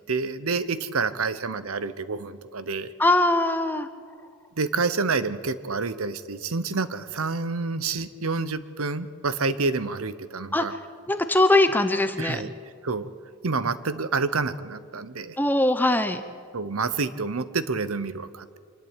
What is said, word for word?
で、で、駅から会社まで歩いてごふんとかで、ああ。で、会社内でも結構歩いたりして、いちにちなんかさんしよんじゅっぷんは最低でも歩いてたのあ、が、なんかちょうどいい感じですね。はい、そう、今全く歩かなくなったんで、おお、はい。そう、まずいと思ってトレードミルは買って